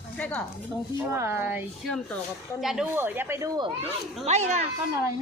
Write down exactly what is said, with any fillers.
ใช่ก็ตรงที่ว่าเชื่อมต่อกับต้นจะดูเหรอจะไปดูเหรอไม่นะต้นอะไร